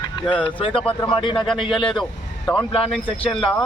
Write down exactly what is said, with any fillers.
శ్వేతపత్రం అడిగినా కానీ ఇవ్వలేదు. టౌన్ ప్లానింగ్ సెక్షన్లో